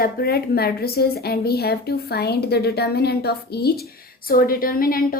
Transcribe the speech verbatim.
separate matrices and we have to find the determinant of each. So determinant